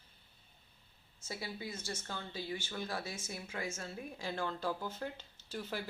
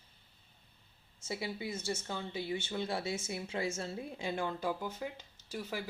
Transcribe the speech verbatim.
Second piece discount యూజువల్గా అదే same price అండి. And on top of it two five